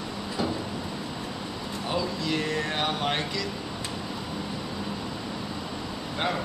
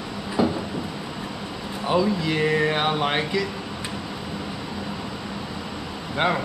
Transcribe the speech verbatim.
Oh yeah, I like it. That